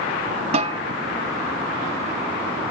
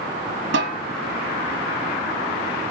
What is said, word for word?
(no speech)